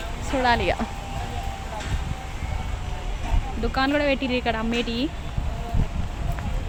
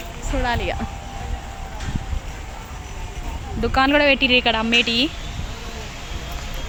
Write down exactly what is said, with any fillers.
చూడాలి ఇక. దుకాణాలు కూడా పెట్టిరు ఇక్కడ అమ్మేటి.